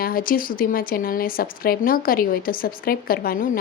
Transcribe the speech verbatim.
હજી સુધીમાં ચેનલને સબસ્ક્રાઈબ ન કરી હોય તો સબસ્ક્રાઈબ કરવાનું